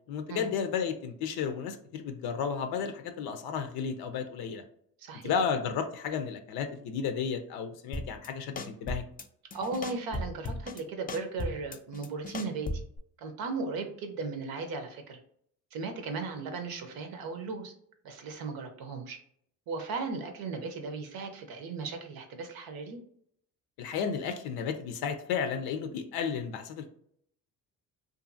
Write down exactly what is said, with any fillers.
المنتجات إمم. ديّة بدأت تنتشر وناس كتير بتجرّبها بدل الحاجات اللي أسعارها غِليت أو بقت قليلة. أنتِ صحيح. بقى جرّبتِ حاجة من الأكلات الجديدة ديّة أو سمعتِ عن حاجة شدِّت انتباهِك؟ آه والله فعلًا جرّبت قبل كده برجر من بروتين نباتي، كان طعمه قريب جدًا من العادي على فكرة. سمعت كمان عن لبن الشوفان أو اللوز، بس لسه ما جرّبتهمش. هو فعلًا الأكل النباتي ده بيساعد في تقليل مشاكل الاحتباس الحراري؟ الحقيقة إن الأكل النباتي بيساعد فعلًا لإنه بيقلل انبعاثات